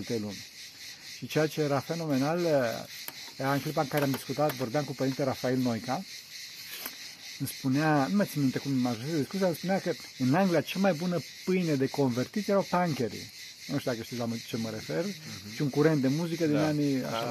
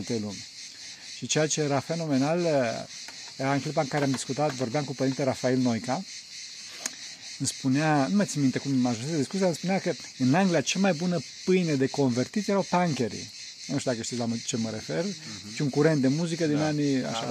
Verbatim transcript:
de lume. Și ceea ce era fenomenal, era în clipa în care am discutat, vorbeam cu Părinte Rafael Noica, îmi spunea, nu mai țin minte cum m-a ajutat discuția, îmi spunea că în Anglia cea mai bună pâine de convertiți erau punkerii. Nu știu dacă știți la ce mă refer, uh-huh. ci un curent de muzică din da. anii așa.